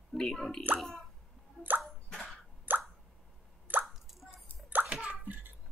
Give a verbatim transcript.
ดีเอาดี